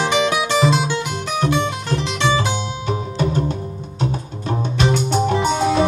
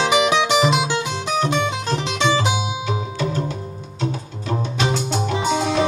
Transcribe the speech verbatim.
(no speech)